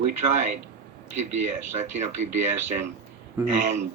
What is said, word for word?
we tried P B S, Latino P B S, and mm-hmm. and